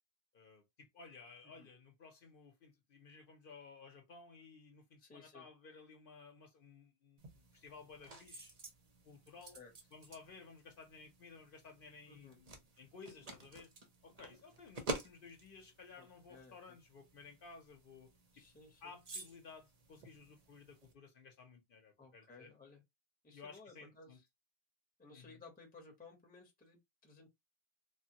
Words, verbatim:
Uh, tipo, olha, Uhum. olha, no próximo fim de imagina que vamos ao, ao Japão e no fim de Sim, semana está sim. a haver ali uma, uma- um, um festival bué da fixe, cultural, Certo. vamos lá ver, vamos gastar dinheiro em comida, vamos gastar dinheiro Uhum. em, em coisas, estás a ver? Ok, ok, nos próximos dois dias se calhar não vou a Ok. restaurantes, vou comer em casa, vou. Tipo, Sim, há sim. a possibilidade de conseguires usufruir da cultura sem gastar muito dinheiro, é o que eu Ok, quero dizer. olha. E eu Isso é acho bom, que é isso é por acaso. interessante. Eu não sabia que Uhum. dá para ir para o Japão por menos de tre- trezentos.